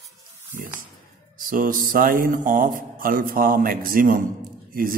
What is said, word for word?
Yes. So sine of alpha maximum is